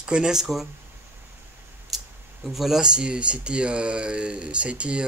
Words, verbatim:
connaissent quoi. Donc voilà, c'était euh, ça a été